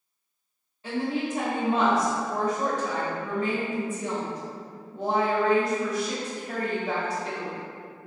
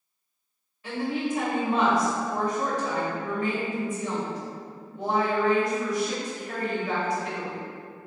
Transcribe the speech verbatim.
In the meantime you must, for a short time, remain in concealment, while I arrange for a ship to carry you back to Italy.